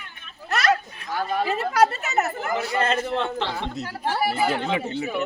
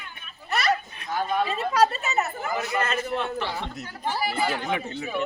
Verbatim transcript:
ఇది పద్ధతి